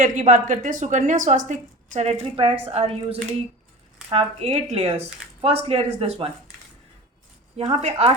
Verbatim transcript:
की बात करते हैं, सुकन्या स्वास्तिक sanitary pads are usually have eight layers. First layer is this one. यहाँ पे आठ